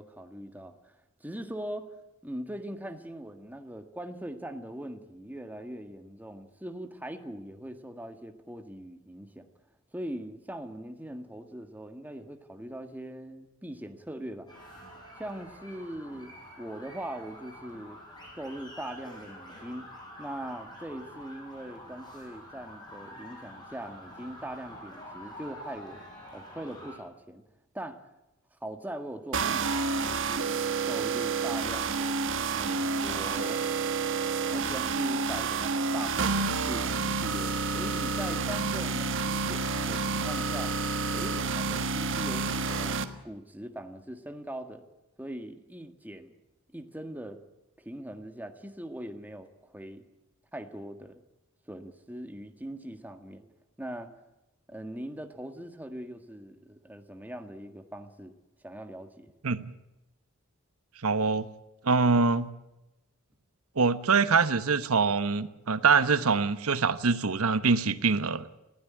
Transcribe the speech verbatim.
考虑到，只是说，嗯，最近看新闻，那个关税战的问题越来越严重，似乎台股也会受到一些波及与影响。所以，像我们年轻人投资的时候，应该也会考虑到一些避险策略吧。像是我的话，我就是购入大量的美金。那这一次因为关税战的影响下，美金大量贬值，就害我呃亏了不少钱。但好在我有做购入大量的美国 S and P 五百的那个大盘指数，所以在相对稳定的情况下，诶，它的基金的估值反而是升高的，所以一减一增的平衡之下，其实我也没有亏太多的损失于经济上面。那呃，您的投资策略又是呃怎么样的一个方式？想要了解？嗯，好哦，嗯，我最开始是从呃，当然是从就小资族这样并息并额